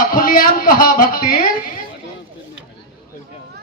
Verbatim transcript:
खुलियाम कहा भक्ति